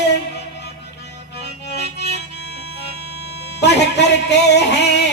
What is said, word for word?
पढ़ करके हैं